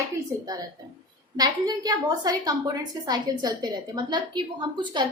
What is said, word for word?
Cycle चलता रहता है। नाइट्रोजन क्या बहुत सारे कंपोनेंट्स के साइकिल चलते रहते हैं, मतलब कि वो हम कुछ कर